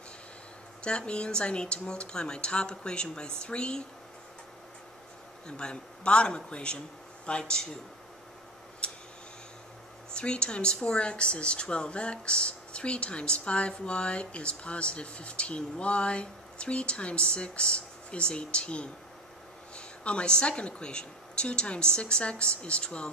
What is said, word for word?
That means I need to multiply my top equation by three and my bottom equation by two. three times four x is twelve x. three times five y is positive fifteen y. three times six is eighteen. On my second equation, two times six x is twelve